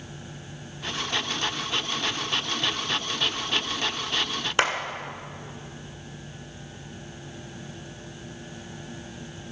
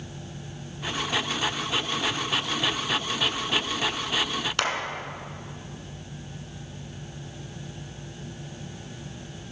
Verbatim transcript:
(no speech)